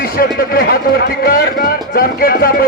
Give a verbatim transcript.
हात वरती कर. जामखेडचा